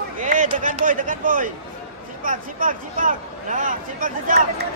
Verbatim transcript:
Oke, tekan boy, tekan boy. Simpan, simpan, simpan. Nah, simpan saja.